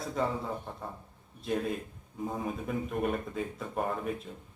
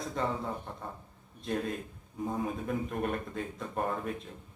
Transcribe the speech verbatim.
ਇਸ ਗੱਲ ਦਾ ਪਤਾ ਜਿਹੜੇ ਮੁਹੰਮਦ ਬਿਨ ਤੁਗਲਕ ਦੇ ਦਰਬਾਰ ਵਿੱਚ